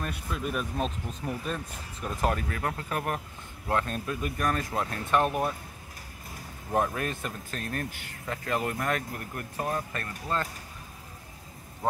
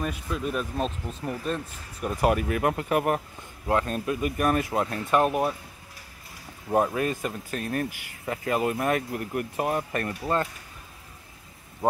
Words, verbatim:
Garnish. Bootlead has multiple small dents. It's got a tidy rear bumper cover. Right hand bootlead garnish, right hand tail light. Right rear seventeen inch factory alloy mag with a good tyre, painted black.